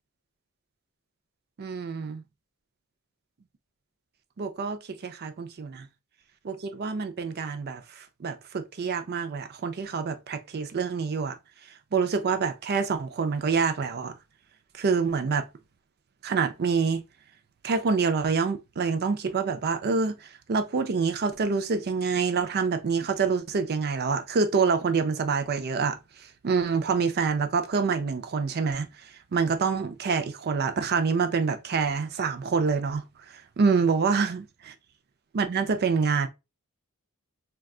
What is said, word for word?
อืม โบก็คิดคล้ายๆคุณคิวนะโบคิดว่ามันเป็นการแบบแบบฝึกที่ยากมากเลยอะคนที่เขาแบบ practice เรื่องนี้อยู่อะโบรู้สึกว่าแบบแค่สองคนมันก็ยากแล้วอะคือเหมือนแบบขนาดมีแค่คนเดียวเรายังเรายังต้องคิดว่าแบบว่าเออเราพูดอย่างนี้เขาจะรู้สึกยังไงเราทำแบบนี้เขาจะรู้สึกยังไงแล้วอะคือตัวเราคนเดียวมันสบายกว่าเยอะอะอืมพอมีแฟนแล้วก็เพิ่มมาอีกหนึ่งคนใช่ไหมมันก็ต้องแคร์อีกคนละแต่คราวนี้มาเป็นแบบแคร์สามคนเลยเนาะ อืมบอกว่ามันน่าจะเป็นงาน